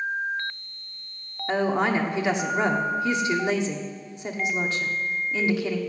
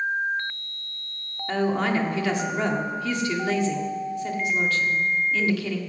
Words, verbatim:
"Oh, I know he doesn't row; he's too lazy," said his lordship, indicating